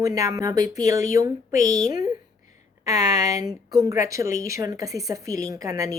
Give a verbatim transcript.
na mabifeel yung pain. And congratulations kasi sa feeling ka na nila.